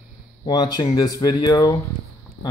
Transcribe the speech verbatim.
watching this video.